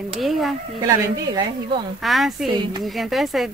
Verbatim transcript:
bendiga. Que la bendiga, es Ivonne. Ah, sí. sí. Entonces